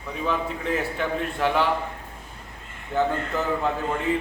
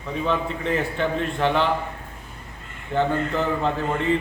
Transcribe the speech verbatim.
परिवार तिकडे एस्टॅब्लिश झाला. त्यानंतर माझे वडील